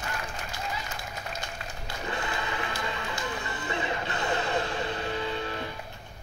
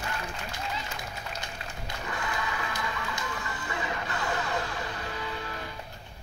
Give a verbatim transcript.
(no speech)